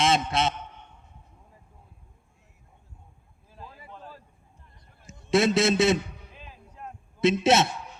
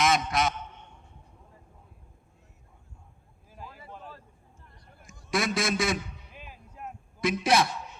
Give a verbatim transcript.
ครับครับदोन दोन दोन पिंट्या